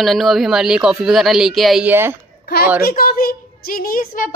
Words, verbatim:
नन्नू अभी हमारे लिए कॉफी वगैरह लेके आई है। और कॉफी चीनी इसमें